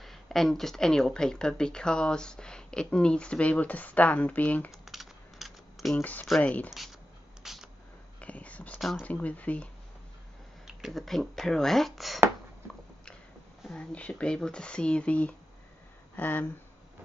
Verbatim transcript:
and just any old paper, because it needs to be able to stand being being sprayed. Okay, so I'm starting with the with the pink pirouette, and you should be able to see the um,